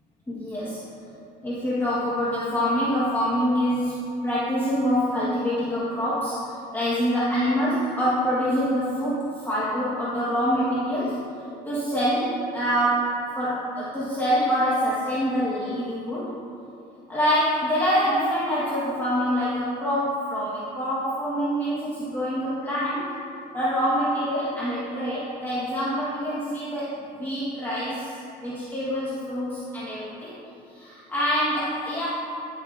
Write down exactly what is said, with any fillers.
Yes. If you talk about the farming, a farming is practicing of cultivating a crops, raising the animals, or producing the food, fiber, or the raw materials to sell uh, for uh, to sell or uh, sustain the livelihood. Like there are different types of the farming, like a crop farming. Crop farming means it's growing a plant, a raw material, and a trade. The example we can see that wheat, rice, vegetables, fruits, and everything. And yeah,